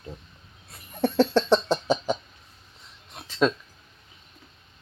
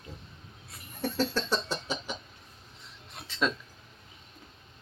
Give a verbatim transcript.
(no speech)